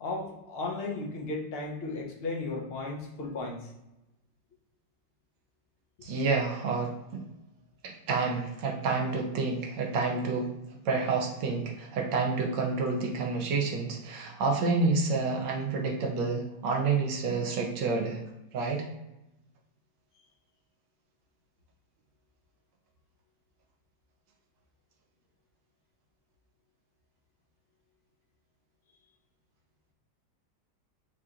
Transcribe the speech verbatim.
Off online, you can get time to explain your points, full points. Yeah, uh, time, a time to think, a time to perhaps think, a time to control the conversations. Offline is uh, unpredictable, online is uh, structured, right?